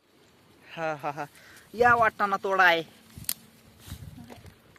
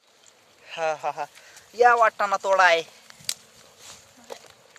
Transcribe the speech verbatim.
हा हा हा या वाटाणा तोडाय.